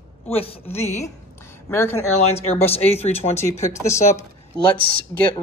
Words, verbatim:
with the American Airlines Airbus A three twenty. Picked this up. Let's get